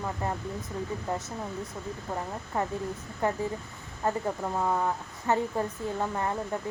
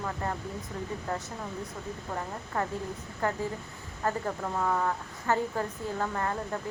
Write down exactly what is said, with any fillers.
மாட்டேன் அப்படின்னு சொல்லிட்டு தர்ஷன் வந்து சொல்லிட்டு போகிறாங்க. கதிர் கதிர் அதுக்கப்புறமா ஹரிகரிசி எல்லாம் மேலே இருந்து அப்படியே